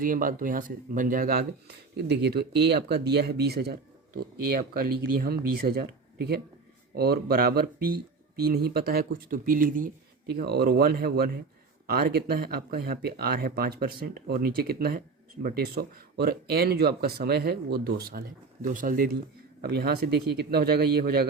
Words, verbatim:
ये बात तो यहाँ से बन जाएगा आगे। ठीक, देखिए तो ए आपका दिया है बीस हज़ार, तो ए आपका लिख दिए हम बीस हज़ार। ठीक है, और बराबर पी, पी नहीं पता है कुछ तो पी लिख दिए। ठीक है, और वन है वन है। आर कितना है आपका, यहाँ पे आर है पाँच परसेंट और नीचे कितना है बटे सौ, और एन जो आपका समय है वो दो साल है, दो साल दे दिए। अब यहाँ से देखिए कितना हो जाएगा, ये हो जाएगा